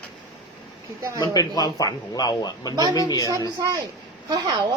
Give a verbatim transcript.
มันเป็นความฝันของเราอ่ะมันไม่มีอะไรไม่ใช่ไม่ใช่เขาหาว่า